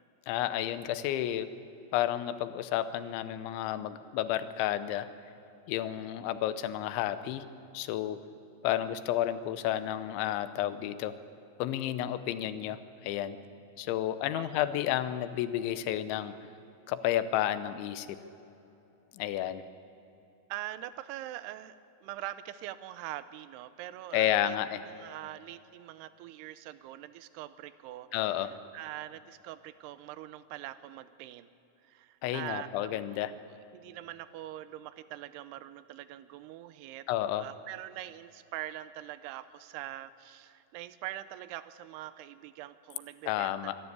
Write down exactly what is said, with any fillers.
Ah, ayun kasi parang napag-usapan namin mga magbabarkada yung about sa mga hobby. So, parang gusto ko rin po sanang, ah, tawag dito, humingi ng opinyon niyo, ayan. So, anong hobby ang nagbibigay sa'yo ng kapayapaan ng isip? Ayan, Ah, napaka ah, marami kasi akong hobby 'no, pero, ah, kaya nga, lately eh. mga lately mga two years ago nadiskubre ko, Oo. ah, nadiskubre kong marunong pala ako mag-paint. Ay, Ah, napakaganda. Hindi naman ako lumaki talagang marunong talagang gumuhit, Oo, ah, pero nai-inspire lang talaga ako sa na-inspire lang talaga ako sa mga kaibigan kong nagbebenta tama.